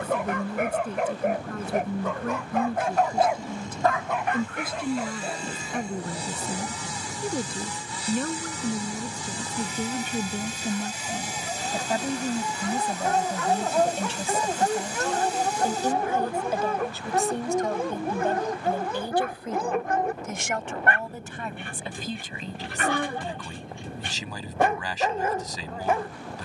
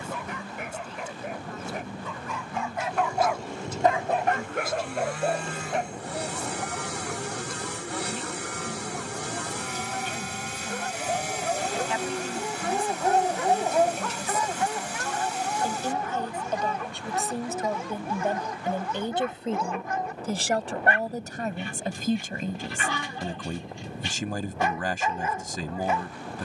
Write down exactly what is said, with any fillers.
of the United States identifies with the great unity of Christianity, and Christian love is everywhere they see. Privileges, no one in the United States has dared to advance the maxim that everything is permissible with a view to the interests of society. An in-place adage which seems to have been invented in an age of freedom to shelter all the tyrants of future ages. I agree, and she might have been rash enough to say more.